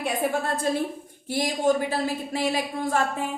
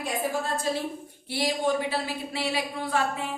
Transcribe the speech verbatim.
कैसे पता चली कि एक ऑर्बिटल में कितने इलेक्ट्रॉन्स आते हैं?